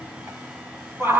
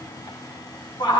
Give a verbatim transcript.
Wow.